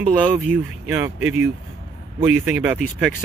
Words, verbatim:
below if you, you know, if you, what do you think about these picks?